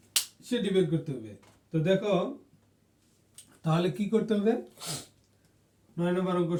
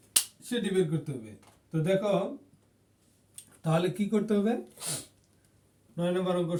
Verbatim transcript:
সেটি বের করতে হবে। তো দেখো তাহলে কি করতে হবে, নয় নম্বর অঙ্ক